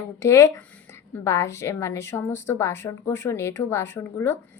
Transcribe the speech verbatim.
উঠে বাস মানে সমস্ত বাসন কোসন এঁঠো বাসনগুলো